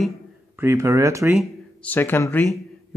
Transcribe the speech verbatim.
preparatory, secondary,